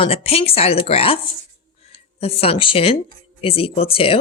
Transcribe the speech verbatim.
On the pink side of the graph, the function is equal to